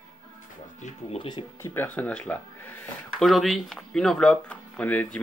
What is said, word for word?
Voilà, juste pour vous montrer ces petits personnages là. Aujourd'hui, une enveloppe, on est dimanche.